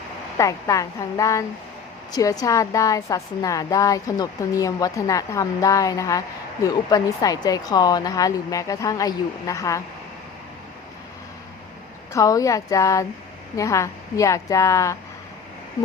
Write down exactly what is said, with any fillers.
แตกต่างทางด้านเชื้อชาติได้ศาสนาได้ขนบธรรมเนียมวัฒนธรรมได้นะคะหรืออุปนิสัยใจคอนะคะหรือแม้กระทั่งอายุนะคะเขาอยากจะเนี่ยค่ะอยากจะ